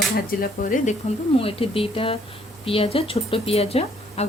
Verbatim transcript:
भाजिला परे देखंतु मु एठी दीटा पियाज छोट पियाज आ